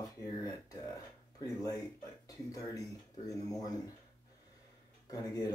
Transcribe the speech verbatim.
off here at uh, pretty late, like two thirty, three in the morning. Gonna get